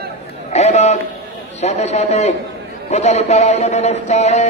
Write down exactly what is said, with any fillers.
এবং সাথে সাথে কোটালীপাড়া ইলেভেন স্টার